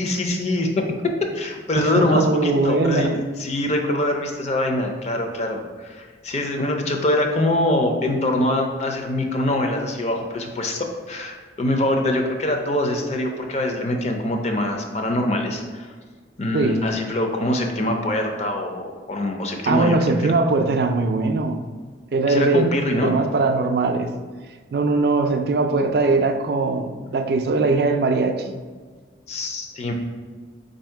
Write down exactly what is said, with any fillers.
sí, sí. Pero eso duró más Muy poquito, pero buena. sí, sí recuerdo haber visto esa vaina, claro, claro. Sí, es, mejor dicho, todo era como en torno a, a hacer micronovelas así bajo presupuesto. Mi favorita yo creo que era Todo Estéreo porque a veces le metían como temas paranormales. Mm, Sí. así luego como Séptima Puerta o, o, o Ah, Séptimo Día, bueno, etcétera. Séptima Puerta era muy bueno. Era Ese era con de Pirri, ¿no? temas paranormales. No, no, no, Séptima Puerta era con la que hizo de la hija del mariachi. Sí,